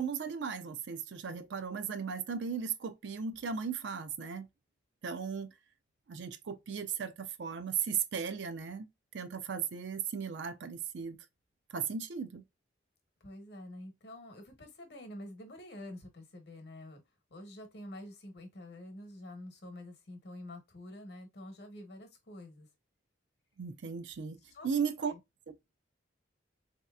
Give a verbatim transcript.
Como os animais, não sei se tu já reparou, mas os animais também eles copiam o que a mãe faz, né. Então, a gente copia de certa forma, se espelha, né, tenta fazer similar, parecido. Faz sentido. Pois é, né, então eu fui percebendo, mas demorei anos pra perceber, né. Eu hoje já tenho mais de cinquenta anos, já não sou mais, assim, tão imatura, né, então eu já vi várias coisas. Entendi. Só E me con que